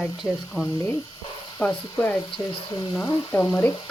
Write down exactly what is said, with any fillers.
Add చేసుకోండి. పసుపు add చేస్తున్నా, టర్మరిక్